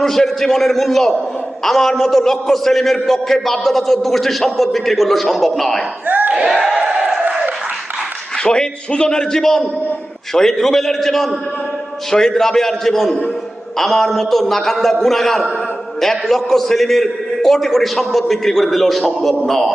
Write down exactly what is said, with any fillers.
মানুষের জীবনের মূল্য আমার মতো লক্ষ সেলিমের পক্ষে বাপদাদা চোদ্দ গোষ্ঠীর সম্পদ বিক্রি করলে সম্ভব নয়। শহীদ সুজনের জীবন, শহীদ রুবেলের জীবন, শহীদ রাবেয়ার জীবন আমার মতো নাকান্দা গুনাহগার এক লক্ষ সেলিমের কোটি কোটি সম্পদ বিক্রি করে দিলেও সম্ভব নয়।